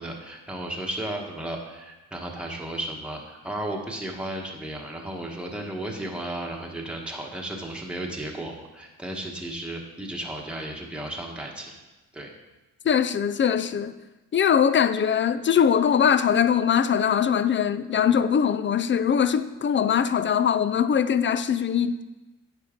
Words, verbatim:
的，然后我说是啊，怎么了？然后他说什么啊，我不喜欢什么样，然后我说但是我喜欢啊，然后就这样吵，但是总是没有结果嘛。但是其实一直吵架也是比较伤感情，对。确实确实，因为我感觉就是我跟我爸吵架，跟我妈吵架好像是完全两种不同的模式。如果是跟我妈吵架的话，我们会更加势均力